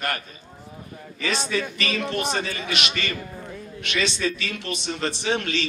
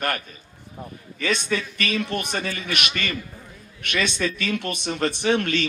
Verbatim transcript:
Este timpul să ne liniștim și este timpul să învățăm limba.